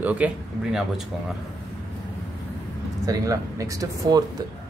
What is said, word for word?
Okay இப்படி ஞாபகம் வச்சுக்கோங்க சரிங்களா. Next fourth